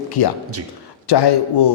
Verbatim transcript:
किया जी, चाहे वो